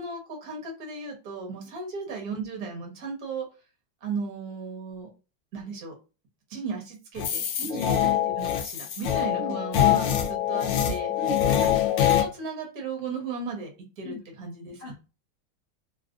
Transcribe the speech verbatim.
のこう感覚で言うと、もうさんじゅうだい、よんじゅうだいもちゃんと、あの、なんでしょう、地に足つけて生きていられてるのかしらみたいな不安はずっとあって、なんかそこも繋がって老後の不安まで行ってるって感じです。あ